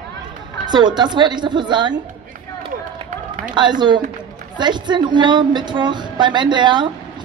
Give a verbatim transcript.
So, das wollte ich dafür sagen. Also sechzehn Uhr Mittwoch beim N D R.